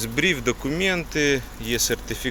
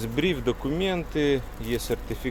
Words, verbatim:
Збрів документи, є сертифікат.